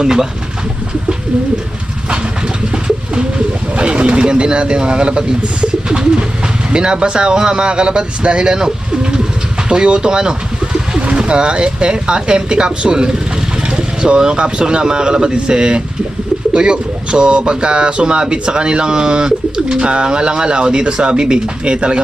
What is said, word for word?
Di ba? Okay, bibigyan din natin mga kalapatids. Binabasa ko nga mga kalapatids dahil ano, tuyo itong ano, uh, e e uh, empty capsule. So yung capsule nga mga kalapatids eh tuyo. So pagka sumabit sa kanilang uh, ngalangala o dito sa bibig eh talagang